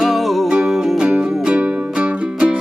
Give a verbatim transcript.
(no speech)